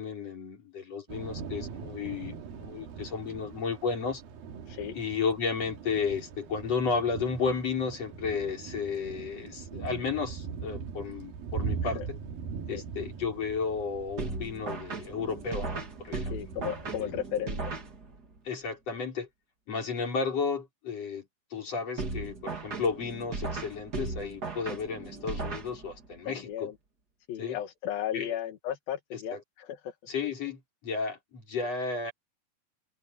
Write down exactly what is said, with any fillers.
en en de los vinos que es muy muy que son vinos muy buenos. Sí. Y obviamente, este, cuando uno habla de un buen vino, siempre se s al menos, eh, por por mi parte, Sí. este, yo veo un vino de europeo, por Sí, ejemplo, como como el eh referente. Exactamente. Más sin embargo, eh, tú sabes que, por ejemplo, vinos excelentes ahí puede haber en Estados Unidos o hasta en México, También. Sí, ¿sí? Eh Australia, en todas partes ya. exacto. Sí, sí, ya ya